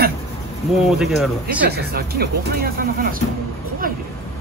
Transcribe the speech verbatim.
もう出来上がるわ。え、じゃあさ、さっきのご飯屋さんの話も怖いで。